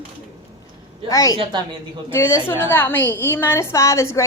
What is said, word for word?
All right. Do this one without me. E minus five is greater.